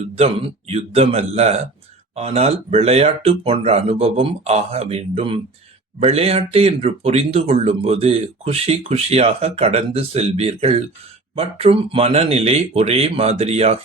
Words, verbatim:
யுத்தம் யுத்தமல்ல, ஆனால் விளையாட்டு போன்ற அனுபவம் ஆக வேண்டும். விளையாட்டு என்று புரிந்து கொள்ளும் போது குஷி குஷியாக கடந்து செல்வீர்கள் மற்றும் மனநிலை ஒரே மாதிரியாக